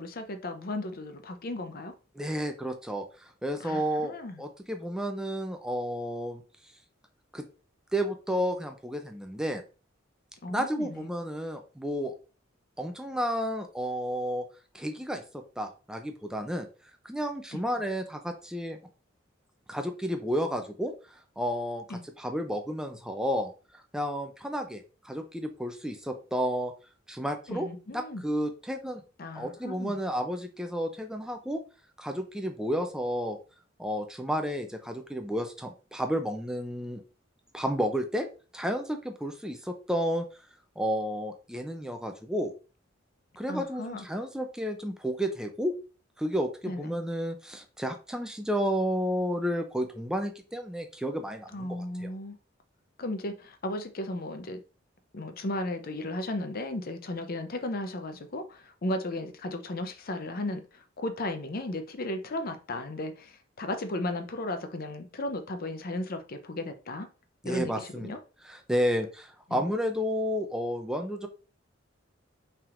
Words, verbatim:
시작했다가 무한도전으로 바뀐 건가요? 네 그렇죠. 그래서 아하. 어떻게 보면은 어 그때부터 그냥 보게 됐는데 어 따지고 네네. 보면은 뭐 '엄청난 어 계기가 있었다.'라기보다는 그냥 네. 주말에 다 같이 가족끼리 모여 가지고 어 예. 같이 밥을 먹으면서 그냥 편하게 가족끼리 볼 수 있었던 주말 프로? 딱 음음. 그 퇴근 어떻게 보면은 아. 아버지께서 퇴근하고 가족끼리 모여서 어 주말에 이제 가족끼리 모여서 저 밥을 먹는 밥 먹을 때 자연스럽게 볼 수 있었던 어 예능이어 가지고 그래 가지고 좀 아하. 자연스럽게 좀 보게 되고 그게 어떻게 네네. 보면은 제 학창 시절을 거의 동반했기 때문에 기억에 많이 남는 것 같아요. 어. 그럼 이제 아버지께서 뭐 인제 뭐 주말에도 일을 하셨는데 인제 저녁에는 퇴근을 하셔 가지고 온 가족이 이제 가족 저녁 식사를 하는 고 타이밍에 인제 티비를 틀어 놨다. 근데 다 같이 볼 만한 프로라서 그냥 틀어 놓다 보니 자연스럽게 보게 됐다. 네 요런 맞습니다. 얘기시군요. 네. 음. 아무래도 어 무한도전